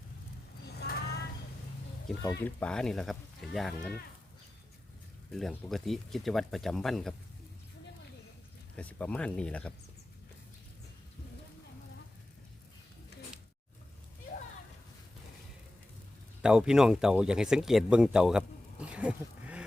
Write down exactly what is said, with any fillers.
กินข้าวกินปลานี่แหละครับจะย่างกันเป็นเรื่องปกติกิจวัตรประจำวันครับก็สิประมาณนี้แหละครับเต่าพี่น้องเต่าอยากให้สังเกตเบิ่งเต่าครับ